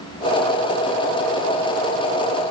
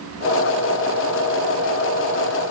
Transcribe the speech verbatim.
(no speech)